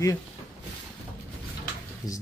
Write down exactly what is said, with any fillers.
И